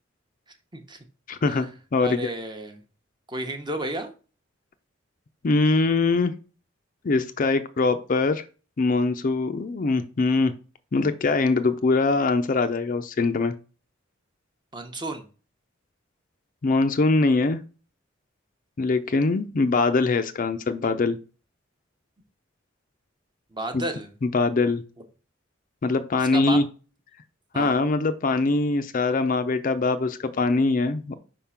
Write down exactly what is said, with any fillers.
और अरे, क्या। कोई हिंट दो भैया। हम्म इसका एक प्रॉपर मॉनसून, हम्म मतलब क्या हिंट दो, पूरा आंसर आ जाएगा उस हिंट में। मानसून। मॉनसून नहीं है, लेकिन बादल है इसका आंसर, बादल। बादल। बादल मतलब उसका पानी। बाप। हाँ हाँ। मतलब पानी, सारा माँ बेटा बाप उसका पानी ही है।